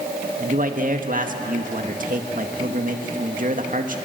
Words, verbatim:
And do I dare to ask you to undertake my pilgrimage and endure the hardship